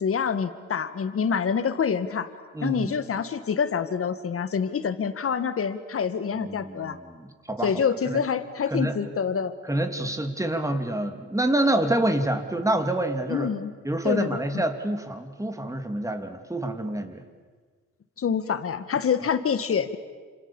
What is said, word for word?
只要你打你你买的那个会员卡，然后你嗯就想要去几个小时都行啊，所以你一整天泡在那边，它也是一样的价格啊，嗯，好吧，所以好吧，就其实可能还还挺可能值得的。可能只是健身房比较，那那那我再问一下，就那我再问一下，就是嗯，比如说对对对，在马来西亚租房，租房是什么价格呢？租房什么感觉？租房呀，它其实看地区也